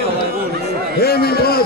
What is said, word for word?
Hemingway.